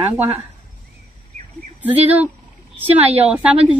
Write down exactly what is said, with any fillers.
南瓜，直接都起码有三分之